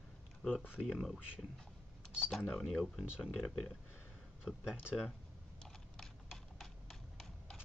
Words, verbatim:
look for the emotion, stand out in the open so I can get a bit of a better